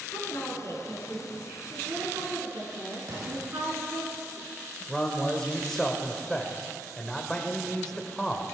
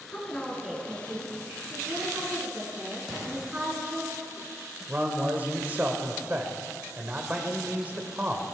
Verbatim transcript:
Rum was in itself an effect, and not by any means the cause.